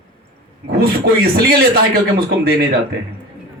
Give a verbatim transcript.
घूस कोई इसलिए लेता है क्योंकि हम उसको देने जाते हैं।